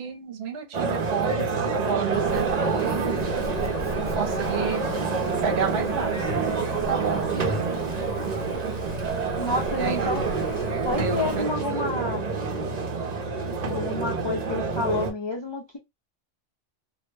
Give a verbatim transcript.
E uns minutinhos depois, quando você for conseguir pegar mais rápido. Tá bom? Nossa, é, então, pode ser alguma, alguma coisa que ele falou mesmo que